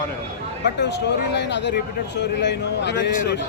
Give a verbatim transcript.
but story line అదే repeated story line అదే